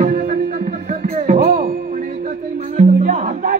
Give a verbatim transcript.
करण्यासाठी तत्पर करते हो पण एकाचही मनात